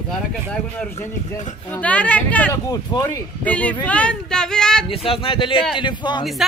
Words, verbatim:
Дарака, дай го на рожденик ден. Подаръкът! Да го отвори. Телефон, да видят. Не се знае дали е телефон.